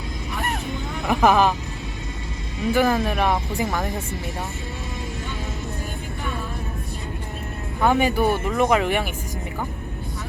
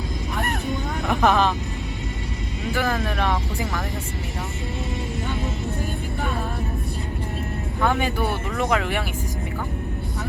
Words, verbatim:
아, 운전하느라 고생 많으셨습니다. 다음에도 놀러갈 의향 있으십니까?